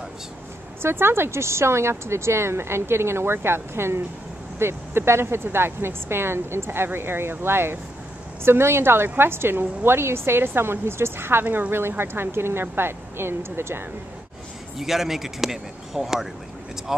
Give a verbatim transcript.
So it sounds like just showing up to the gym and getting in a workout can, the, the benefits of that can expand into every area of life. So million dollar question, what do you say to someone who's just having a really hard time getting their butt into the gym? You got to make a commitment wholeheartedly. It's all